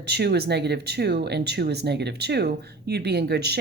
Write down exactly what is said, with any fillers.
two is negative two and two is negative two, you'd be in good shape.